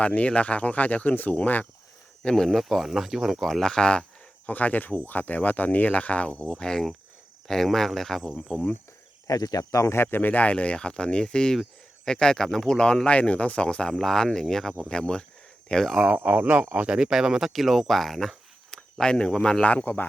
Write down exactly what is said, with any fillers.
ตอนนี้ราคาค่อนข้างจะขึ้นสูงมากไม่เหมือนเมื่อก่อนเนาะยุคก่อนๆราคาค่อนข้างจะถูกครับแต่ว่าตอนนี้ราคาโอ้โหแพงแพงมากเลยครับผมผมแทบจะจับต้องแทบจะไม่ได้เลยครับตอนนี้ที่ใกล้ๆกับน้ำพุร้อนไร่หนึ่งต้องสองสามล้านอย่างเงี้ยครับผมแถวเมื่อแถวออกออกนอกออกจากนี้ไปประมาณสักกิโลกว่านะไร่หนึ่งประมาณล้านกว่าบ